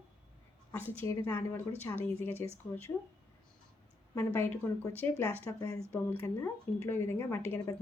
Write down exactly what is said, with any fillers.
అసలు చేయడం రాని వాళ్ళు కూడా చాలా ఈజీగా చేసుకోవచ్చు. మనం బయట కొనుక్కొచ్చే ప్లాస్టర్ ఆఫ్ ప్యారిస్ బొమ్మల కన్నా ఇంట్లో ఈ విధంగా మట్టి గణపతి